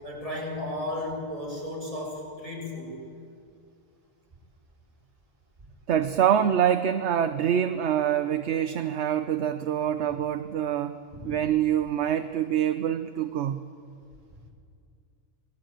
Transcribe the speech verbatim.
uh, trying all uh, sorts of street food. That sound like an uh, dream uh, vacation have to the throughout about the when you might to be able to go.